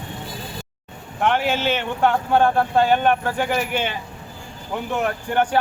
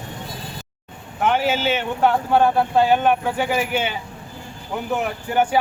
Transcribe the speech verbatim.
ದಾಳಿಯಲ್ಲಿ ಹುತಾತ್ಮರಾದಂಥ ಎಲ್ಲ ಪ್ರಜೆಗಳಿಗೆ ಒಂದು ಚಿರಶಾಂತಿ